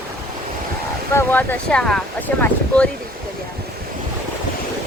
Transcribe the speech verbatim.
वत अशें आहा, अशें मातशी बरी दिसतली आहा.